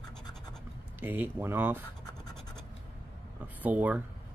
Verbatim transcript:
eight, one off, a four,